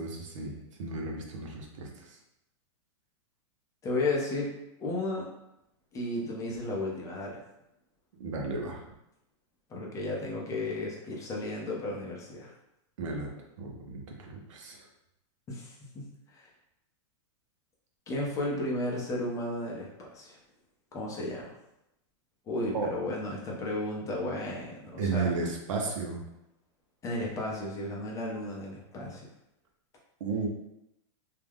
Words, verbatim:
Eso sí, si no hubiera visto las respuestas. Te voy a decir una y tú me dices la última, dale. Dale, va. Porque ya tengo que ir saliendo para la universidad. Me la... Oh, no te preocupes. ¿Quién fue el primer ser humano en el espacio? ¿Cómo se llama? Uy, oh. Pero bueno, esta pregunta, bueno. O en sea, el espacio. En el espacio, sí, o sea, no en la luna, en el espacio. Uh.